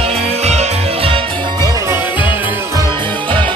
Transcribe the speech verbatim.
(no speech)